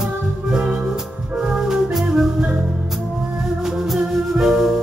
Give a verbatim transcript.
(no speech)